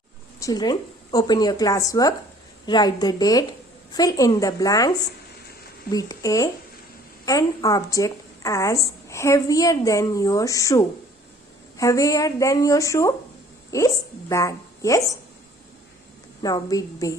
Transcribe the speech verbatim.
Children, open your classwork. Write the date. Fill in the blanks. Bit A. An object as heavier than your shoe. Heavier than your shoe is bag. Yes? Now bit B.